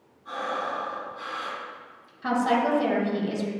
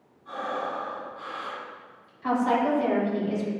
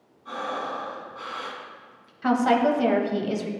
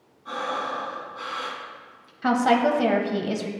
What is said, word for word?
How psychotherapy is